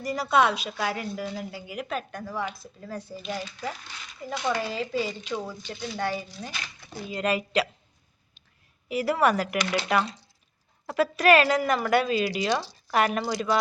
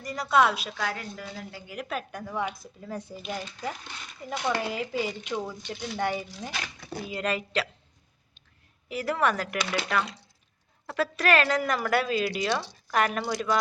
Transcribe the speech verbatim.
ഇതിനൊക്കെ ആവശ്യക്കാരുണ്ട് എന്നുണ്ടെങ്കിൽ പെട്ടെന്ന് വാട്സപ്പിൽ മെസ്സേജ് അയക്കുക. പിന്നെ കുറേ പേര് ചോദിച്ചിട്ടുണ്ടായിരുന്നു ഈ ഒരു ഐറ്റം, ഇതും വന്നിട്ടുണ്ട് കേട്ടോ. അപ്പോൾ ഇത്രയാണ് നമ്മുടെ വീഡിയോ. കാരണം ഒരുപാട്